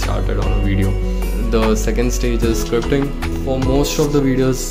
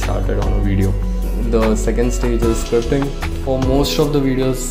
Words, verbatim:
started on a video. The second stage is scripting. For most of the videos